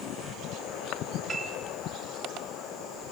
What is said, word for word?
(no speech)